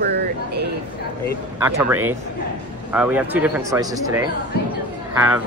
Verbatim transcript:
October eighth. eighth. Uh, we have two different slices today. Have